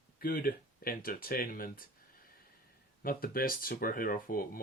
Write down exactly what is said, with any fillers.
good entertainment. Not the best superhero